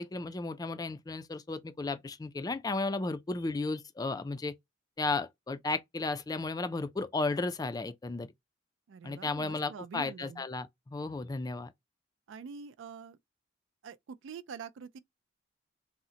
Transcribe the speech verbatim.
देखील म्हणजे मोठ्या-मोठ्या इन्फ्लुएन्सरसोबत मी कोलॅबोरेशन केलं आणि त्यामुळे मला भरपूर व्हिडिओज अ, म्हणजे त्या अ, टॅग केल्या असल्यामुळे मला भरपूर ऑर्डर्स आल्या एकंदरीत अरे आणि वाह! त्यामुळे मला मस्त खूप फायदा अभिनंदन. झाला. हो, हो. धन्यवाद. आणि अ, अ, कुठलीही कलाकृती